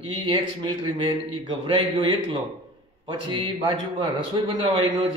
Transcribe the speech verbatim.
ઈ x military main ઈ ગભરાઈ ગયો એટલો પછી બાજુમાં રસોઈ બનાવવાનો